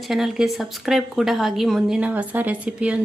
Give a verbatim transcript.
ಚಾನಲ್ಗೆ ಸಬ್ಸ್ಕ್ರೈಬ್ ಕೂಡ ಆಗಿ ಮುಂದಿನ ಹೊಸ ರೆಸಿಪಿಯೊಂದಿಗೆ